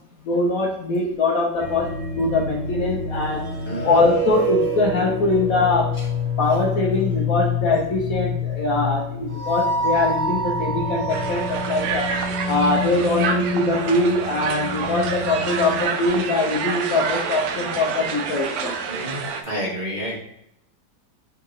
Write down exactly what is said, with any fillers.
do not need lot of the cost to the maintenance, and also it's uh, helpful in the power saving because the efficient uh, because they are using the semiconductors like uh, uh, they don't need the fuel, and because the shortage of the fuel they are using the best option for the future itself. I agree. I